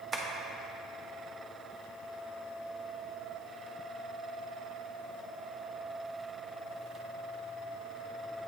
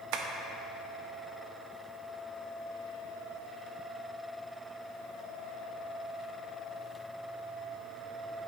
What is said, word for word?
(no speech)